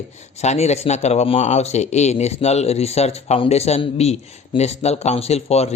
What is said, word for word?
શાની રચના કરવામાં આવશે? એ national research foundation, બી national council four